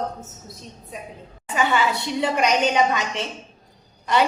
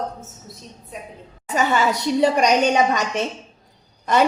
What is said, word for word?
खुसखुशीत चकली. असा हा शिल्लक राहिलेला भात आहे आणि